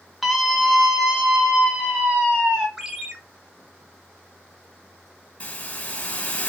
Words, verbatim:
(no speech)